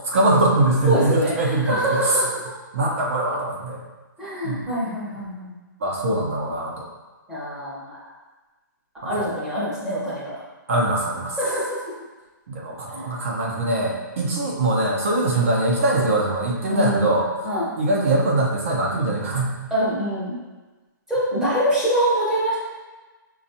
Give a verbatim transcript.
捕まるとですね、なんだこれはと思って、まあそうなんだろうなと。あるとこにあるんですね、お金が。あります、あります。でも、こんな感覚ね、一日もうね、そういう瞬間に行きたいんですよ、私も行ってみたいんだけど、意外とやることなくて最後飽きるんじゃないかな。うん、ちょっとだいぶ疲労も出ま